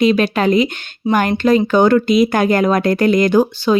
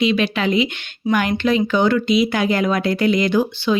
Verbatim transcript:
Tea పెట్టాలి. మా ఇంట్లో ఇంకెవరు టీ తాగే అలవాటైతే లేదు. సో